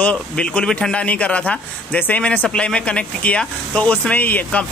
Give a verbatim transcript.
तो बिल्कुल भी ठंडा नहीं कर रहा था। जैसे ही मैंने सप्लाई में कनेक्ट किया तो उसमें